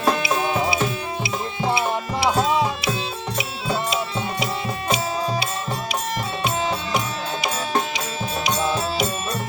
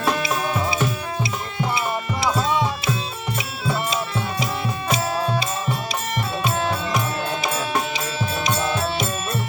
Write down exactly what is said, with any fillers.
(no speech)